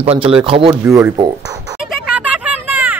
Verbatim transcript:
পূর্বাঞ্চলের খবর, bureau report.